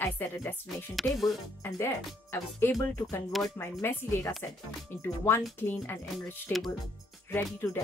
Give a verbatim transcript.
I set a destination table, and there I was able to convert my messy dataset into one clean and enriched table ready to